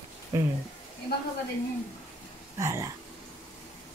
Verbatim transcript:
Hmm. Ibang kapatid niya. Wala.